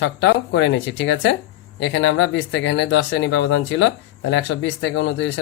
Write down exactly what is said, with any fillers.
ছকটাও করে নিচ্ছি। ঠিক আছে, এখানে আমরা বিশ থেকে এখানে দশ শ্রেণী ব্যবধান ছিল, তাহলে একশো বিশ থেকে উনত্রিশ